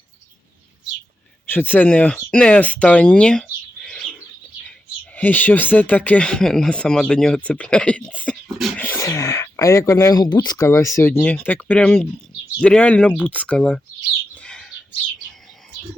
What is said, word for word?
що це не, не останнє. І що все-таки вона сама до нього цепляється. А як вона його буцкала сьогодні, так прям реально буцкала.